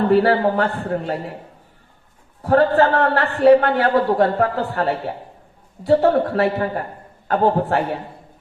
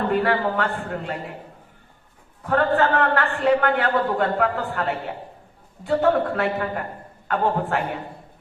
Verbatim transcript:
Dinan mamas ringlainya. Korat jana naslai mani abo dogan pato salai ya. Joton khnai thangka abo bosaya.